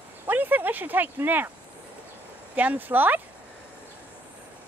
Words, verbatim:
What do you think we should take now? Down the slide?